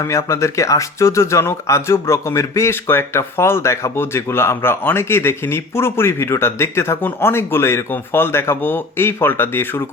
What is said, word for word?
আমি আপনাদেরকে আশ্চর্যজনক আজব রকমের বেশ কয়েকটা ফল দেখাবো যেগুলো আমরা অনেকেই দেখিনি। পুরোপুরি ভিডিওটা দেখতে থাকুন, অনেকগুলো এরকম ফল দেখাবো। এই ফলটা দিয়ে শুরু